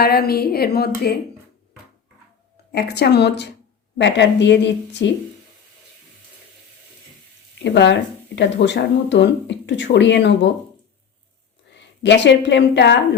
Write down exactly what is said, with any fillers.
আর আমি এর মধ্যে এক চামচ ব্যাটার দিয়ে দিচ্ছি। এবার এটা ধোসার মতন একটু ছড়িয়ে নেব। গ্যাসের ফ্লেমটা